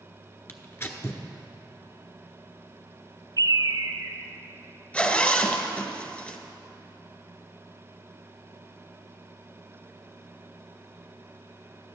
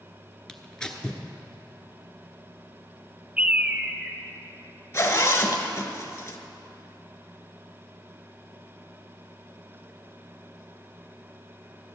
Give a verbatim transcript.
(no speech)